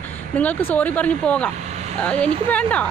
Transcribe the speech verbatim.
നിങ്ങൾക്ക് സോറി പറഞ്ഞ് പോകാം. എനിക്ക് വേണ്ട.